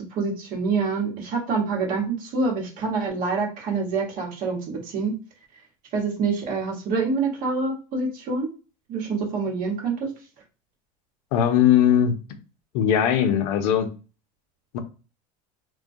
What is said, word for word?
zu positionieren. Ich habe da ein paar Gedanken zu, aber ich kann da leider keine sehr klare Stellung zu beziehen. Ich weiß jetzt nicht, äh, hast du da irgendwie eine klare Position, die du schon so formulieren könntest? Ähm, jein, also